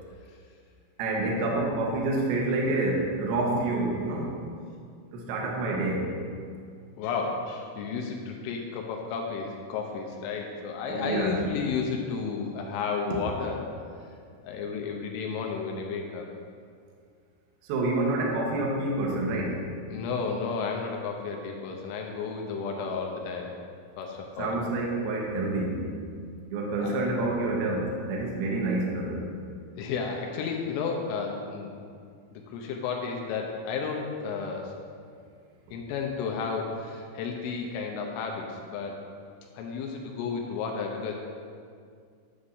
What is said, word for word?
And a cup of coffee just felt like a raw fuel, you know, to start up my day. Wow, you use it to take cup of coffees, coffees, right? So I, I Yeah. usually use it to have water uh, every every day morning when I wake up. So you are not a coffee or tea person, right? No, no, I'm not a coffee or tea person. I go with the water all the time. First of all, Sounds like quite healthy. You are uh, concerned about your health. That is very nice, brother. yeah, actually, you know, uh, mm, the crucial part is that I don't uh, s- intend to have healthy kind of habits, but I'm used to go with water because